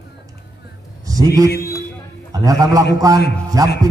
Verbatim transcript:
Sigit, Ali akan melakukan jumping